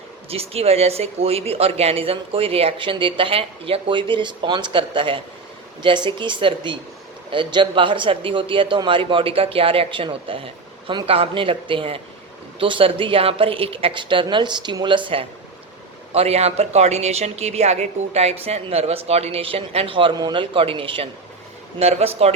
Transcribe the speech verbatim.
जिसकी वजह से कोई भी ऑर्गेनिज्म कोई रिएक्शन देता है या कोई भी रिस्पॉन्स करता है। जैसे कि सर्दी, जब बाहर सर्दी होती है तो हमारी बॉडी का क्या रिएक्शन होता है, हम कांपने लगते हैं। तो सर्दी यहाँ पर एक एक्सटर्नल स्टिमुलस है। और यहाँ पर कोऑर्डिनेशन की भी आगे टू टाइप्स हैं, nervous coordination and hormonal coordination. Nervous